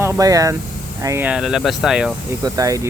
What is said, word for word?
Mga kabayan, ay uh, lalabas tayo, ikot tayo dito.